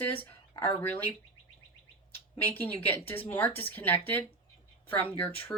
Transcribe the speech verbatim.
are really making you get dis- more disconnected from your true